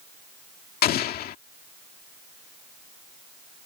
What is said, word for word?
(no speech)